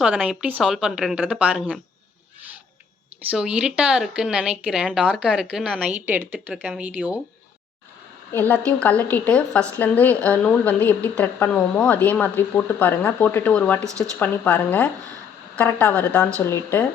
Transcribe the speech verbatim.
So அதை நான் எப்படி சால்வ் பண்ணுறேன்றதை பாருங்கள். ஸோ இருட்டாக இருக்குதுன்னு நினைக்கிறேன், டார்க்காக இருக்குது. நான் நைட்டு எடுத்துகிட்ருக்கேன் வீடியோ. எல்லாத்தையும் கலட்டிட்டு ஃபஸ்ட்லேருந்து நூல் வந்து எப்படி த்ரெட் பண்ணுவோமோ அதே மாதிரி போட்டு பாருங்கள். போட்டுட்டு ஒரு வாட்டி ஸ்டிச் பண்ணி பாருங்கள் கரெக்டாக வருதான்னு சொல்லிவிட்டு.